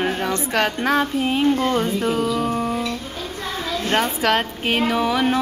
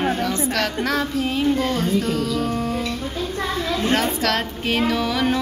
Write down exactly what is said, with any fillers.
Rauskat na ping goes do. Rauskat ki no no.